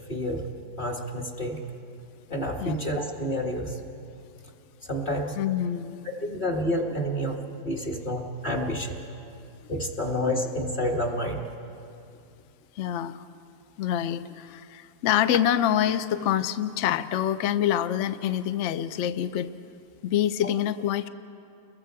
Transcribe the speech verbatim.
fear, past mistake, and our Yeah. future scenarios. Sometimes Mm-hmm. I think the real enemy of peace is not ambition, it's the noise inside the mind. Yeah, right. That inner noise, the constant chatter, can be louder than anything else. Like you could be sitting in a quiet